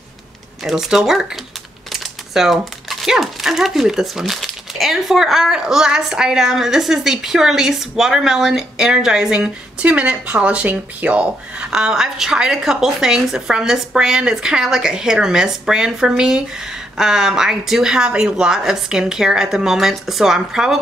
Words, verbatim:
it'll still work. So yeah, I'm happy with this one. And for our last item, this is the Purlisse Watermelon Energizing two minute Polishing Peel. Um, I've tried a couple things from this brand. It's kind of like a hit or miss brand for me. Um, I do have a lot of skincare at the moment, so I'm probably